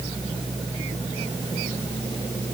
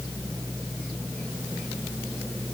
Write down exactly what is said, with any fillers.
(no speech)